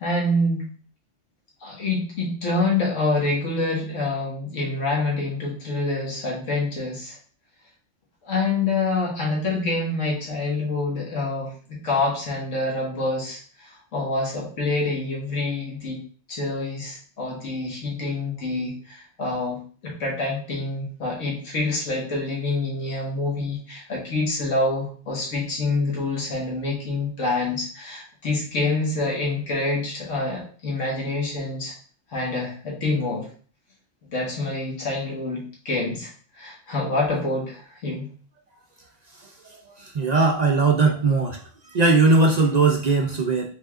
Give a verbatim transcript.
and uh, it, it turned a regular um, environment into thrillers, adventures. And uh, another game, my childhood, uh, cops and uh, rubbers, uh, was uh, played every the choice or the hitting the uh, protecting. Uh, it feels like a living in a movie. Uh, kids love uh, switching rules and making plans. These games uh, encouraged uh, imaginations and uh, teamwork. That's my childhood games. What about you? Yeah, I love that most. Yeah, universal those games were.